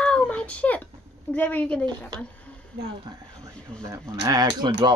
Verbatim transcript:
Oh, my chip. Xavier, you can take that one. No. I'll let you hold that one. I accidentally dropped